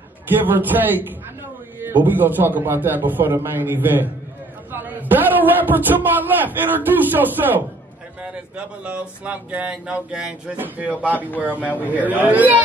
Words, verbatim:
Give or take. But we gonna talk about that before the main event. Battle rapper to my left, introduce yourself. Hey man, it's Double O, Slump Gang, No Gang, Drizzyville, Bobby World, man, we here. Yeah.